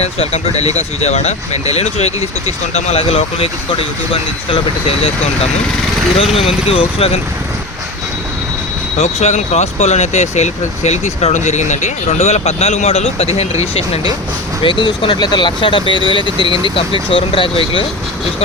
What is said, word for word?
Welcome to Delhi cars Vijayawada. మేము ఢిల్లీ నుంచి vehicle తీసుకొచ్చి ఇస్తుంటాము, అలాగే లోకల్ వెహికల్స్ కూడా యూట్యూబ్ అని ఇన్స్టాలో పెట్టి సేల్ చేస్తూ ఉంటాము. ఈరోజు మేము ముందుకి వోక్స్వాగన్ వోక్స్వాగన్ క్రాస్ పోలోని అయితే సేల్ సేల్ తీసుకురావడం జరిగిందండి. రెండు వేల పద్నాలుగు మోడల్, పదిహేను రిజిస్ట్రేషన్ అండి. వెహికల్ చూసుకున్నట్లయితే లక్ష డెబ్బై ఐదు వేలు అయితే తిరిగింది. Complete showroom track vehicle.